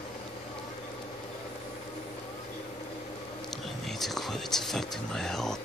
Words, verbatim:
I need to quit. It's affecting my health.